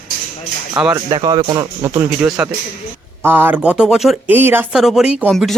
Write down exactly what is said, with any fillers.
আবার দেখা হবে কোনো নতুন ভিডিওর সাথে। আর গত বছর এই রাস্তার ওপরেই কম্পিটিশন